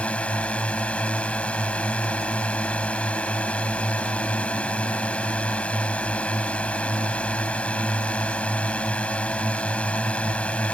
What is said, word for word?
(no speech)